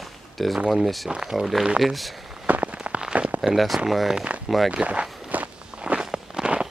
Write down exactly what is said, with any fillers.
There's one missing. Oh, there it is. And that's my my girl.